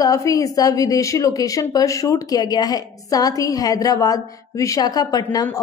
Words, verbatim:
काफी हिस्सा विदेशी लोकेशन पर शूट किया गया है। साथ ही हैदराबाद, विशाखापट्टनम